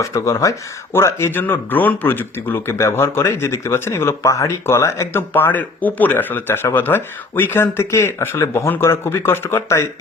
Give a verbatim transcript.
কষ্টকর হয়। ওরা এই জন্য ড্রোন প্রযুক্তিগুলোকে ব্যবহার করে। যে দেখতে পাচ্ছেন এগুলো পাহাড়ি কলা, একদম পাহাড়ের উপরে আসলে চাষাবাদ হয়, ওইখান থেকে আসলে বহন করা খুবই কষ্টকর। তাই